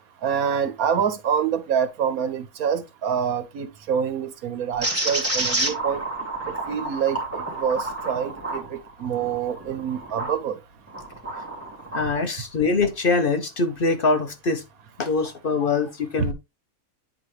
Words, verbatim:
And I was on the platform and it just uh, keeps showing me similar articles and a viewpoint. It feels like it was trying to keep it more in a bubble. Uh, it's really a challenge to break out of this those bubbles. You can